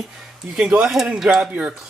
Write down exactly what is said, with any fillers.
You can go ahead and grab your